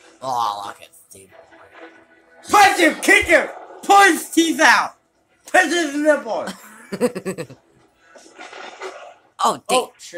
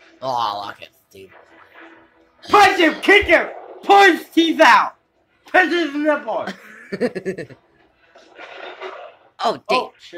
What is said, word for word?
Oh, look at Steve. Punch him! Kick him! Pull his teeth out! Punch his nipple! Oh, dang. Oh, shit.